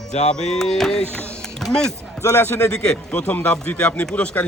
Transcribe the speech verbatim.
যাবে মিস। চলে আসেন এদিকে, প্রথম ধাপ জিতে আপনি পুরস্কার